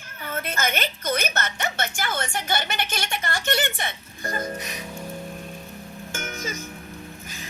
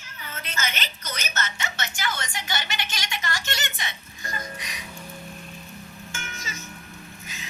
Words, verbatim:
अरे कोई बात ना, बच्चा हो इंसान घर में न खेले तो कहाँ खेले इंसान।